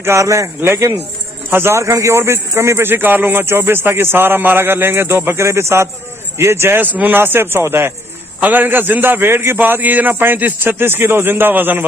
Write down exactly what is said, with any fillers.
Car लें, लेकिन हजार खंड की और भी कमी पेशी कार लूंगा। चौबीस तक ये सारा माल अगर लेंगे, दो बकरे भी साथ, ये जायज मुनासिब सौदा है। अगर इनका जिंदा वेट की बात की ना, पैंतीस छत्तीस किलो जिंदा वजन